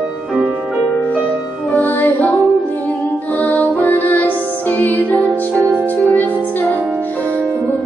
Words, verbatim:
Why only now when I see that you've drifted